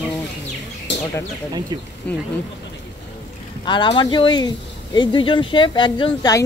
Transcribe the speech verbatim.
অর্ডারটা thank you. আর আমার যে ওই এই দুজন শেফ, একজন চাইনিজ